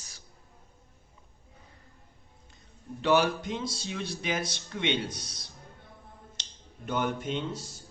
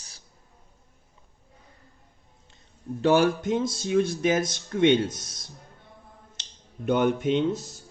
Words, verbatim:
Dolphins use their squills. Dolphins